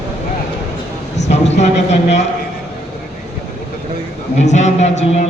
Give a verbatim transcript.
సంస్థాగతంగా నిజామాబాద్ జిల్లా